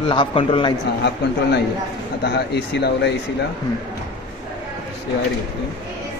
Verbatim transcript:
Half control नाही. हां half control नाही आहे. आता हा ए सी लावला. ए सीला वायर घेतली.